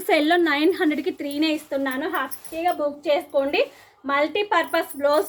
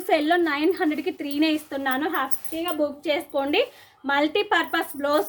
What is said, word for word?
సేల్లో నైన్ హండ్రెడ్కి త్రీనే ఇస్తున్నాను. హ్యాపీగా బుక్ చేసుకోండి. Multipurpose blouse